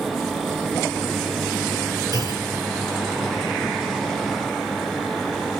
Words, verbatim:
(no speech)